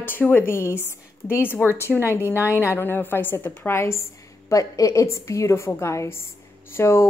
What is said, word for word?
two of these. These were two ninety-nine. I don't know if I said the price, but it, it's beautiful, guys. So